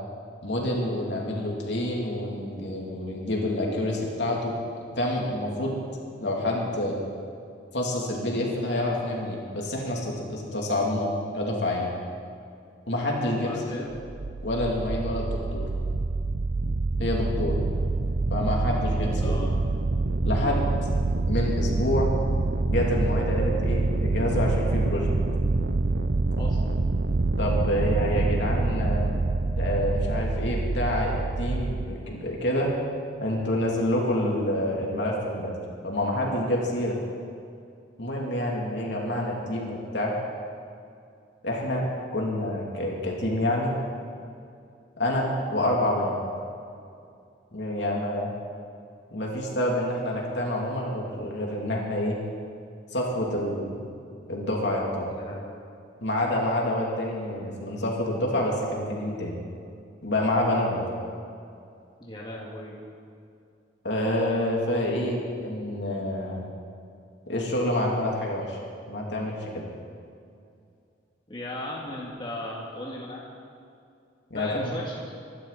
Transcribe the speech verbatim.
موديل ونعمل له ترين ونجيب الاكيورسي بتاعته، فاهم؟ المفروض لو حد فصص البي دي اف ده هيعرف نعمل ايه، بس احنا استصعبناه كدفعه يعني، ومحدش بيحسب ولا المعيد ولا الدكتور، هي دكتور فما حدش بيحسب. لحد من اسبوع جت المعيده قالت ايه الجهاز عشان فيه بروجكت اصلا. طب يا جدعان مش عارف ايه بتاع التيم كده، انتوا نازل لكم الملف دلوقتي. طب ما محدش جاب سيره. المهم يعني ايه جمعنا التيم وبتاع، احنا كنا كتيم يعني انا واربع بنات، يعني مفيش سبب ان احنا نجتمع غير ان احنا ايه صفوة الدفعة ما عدا ما عدا واد تاني من صفوة الدفعة بس كان تيم تاني بقى معاه بنات يا لهوي. آه فايه ان آه الشغل مع البنات حاجة وحشة، ما تعملش كده يا عم. انت هتقول لي بنات؟ لا مش وحشة.